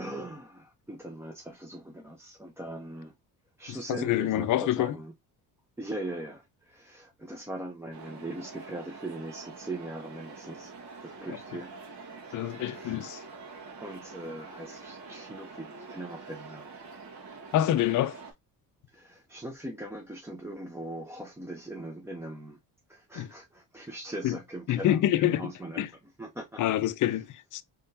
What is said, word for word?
Und dann meine zwei Versuche genutzt. Und dann... Hast du dir irgendwann rausbekommen? Ja, ja, ja. Und das war dann mein Lebensgefährte für die nächsten zehn Jahre mindestens. Das Plüschtier. Das ist echt süß. Und äh, heißt Schnuffi. Ich kann ja noch den Namen. Hast du den noch? Schnuffi gammelt bestimmt irgendwo, hoffentlich in einem, in einem Plüschtiersack im Keller. Aus meinen Eltern. Ah, das kennt